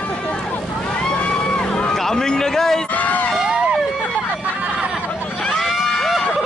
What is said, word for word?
Coming na guys!